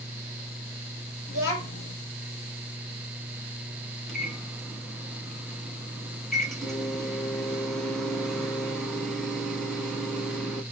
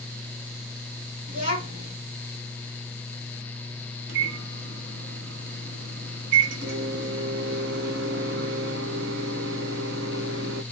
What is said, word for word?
Yes.